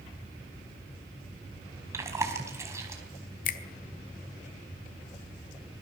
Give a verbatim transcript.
(no speech)